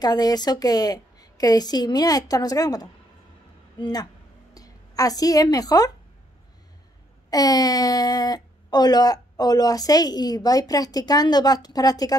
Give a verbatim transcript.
de eso que, que decir, mira, esta no sé qué. No. Así es mejor. Eh, o, lo, o lo hacéis y vais practicando, vais practicando.